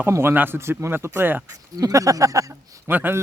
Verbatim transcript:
Ako mukhang nasa trip mo na to, pre, ah. Mm.